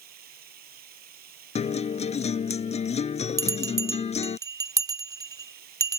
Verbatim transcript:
(no speech)